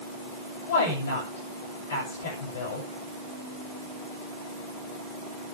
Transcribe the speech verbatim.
Why not? Asked Cap'n Bill.